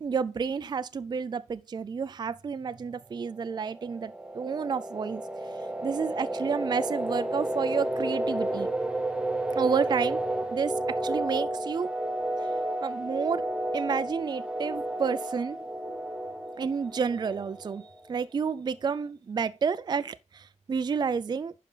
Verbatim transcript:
Your brain has to build the picture. You have to imagine the face, the lighting, the tone of voice. This is actually a massive workout for your creativity. Over time, this actually makes you a more imaginative person in general also. Like you become better at visualizing